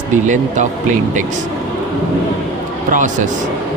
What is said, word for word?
the length of plain text. Process.